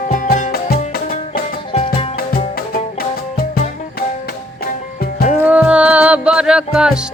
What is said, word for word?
বড় কষ্ট